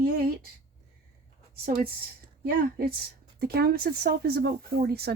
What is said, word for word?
eight. So it's, yeah, it's, the canvas itself is about forty centimeters.